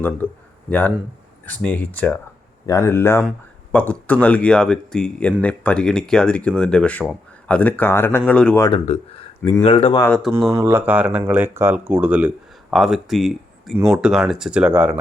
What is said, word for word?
ുന്നുണ്ട്. ഞാൻ സ്നേഹിച്ച, ഞാനെല്ലാം പകുത്തു നൽകിയ ആ വ്യക്തി എന്നെ പരിഗണിക്കാതിരിക്കുന്നതിൻ്റെ വിഷമം. അതിന് കാരണങ്ങൾ ഒരുപാടുണ്ട്. നിങ്ങളുടെ ഭാഗത്തു നിന്നുള്ള കാരണങ്ങളെക്കാൾ കൂടുതൽ ആ വ്യക്തി ഇങ്ങോട്ട് കാണിച്ച ചില കാരണങ്ങൾ,